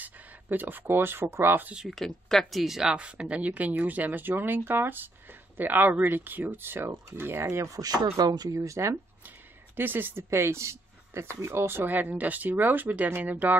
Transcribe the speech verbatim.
But of course for crafters you can cut these off and then you can use them as journaling cards. They are really cute, so yeah, I am for sure going to use them. This is the page that we also had in Dusty Rose, but then in a dark